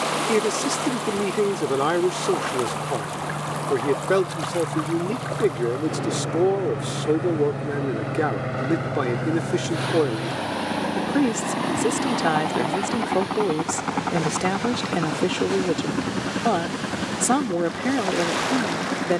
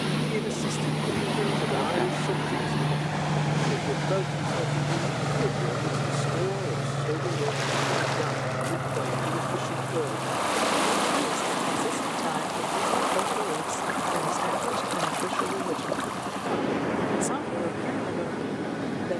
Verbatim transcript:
He had assisted the meetings of an Irish socialist club, where he had felt himself a unique figure amidst the score of sober workmen in a galley lit by an inefficient oil lamp. Priests consistent tied their mystic folk beliefs and established an official religion, but some were apparently afraid that